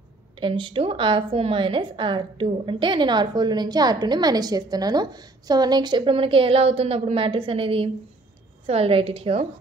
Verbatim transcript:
Tends to are four minus are two అంటే నేను are ఫోర్లో నుంచి ఆర్ టూని మైనస్ చేస్తున్నాను. సో నెక్స్ట్ ఇప్పుడు మనకి ఎలా అవుతుంది అప్పుడు మ్యాట్రిక్స్ అనేది? So I'll right it here.